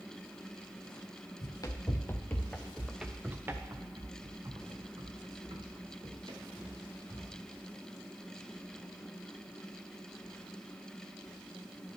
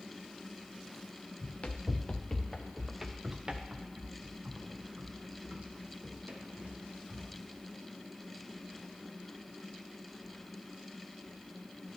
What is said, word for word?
(no speech)